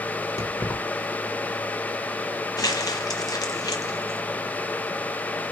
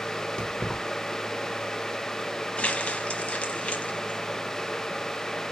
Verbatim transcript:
(no speech)